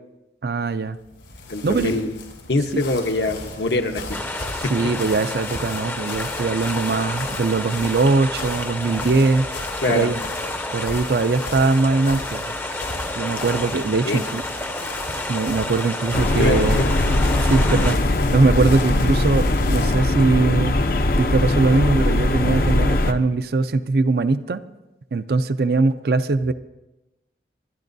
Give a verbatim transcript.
Ah, ya. No, pero quince como que ya murieron aquí. Sí, pues ya esa época no, pues ya estoy hablando más de los dos mil ocho, dos mil diez, claro. Por ahí, por ahí todavía estaban más en esto. Yo me acuerdo que, de hecho, me, me acuerdo incluso que, sí, verdad, no me acuerdo que incluso, no sé si, si te pasó lo mismo, pero yo tenía como, estaba en un liceo científico humanista, entonces teníamos clases de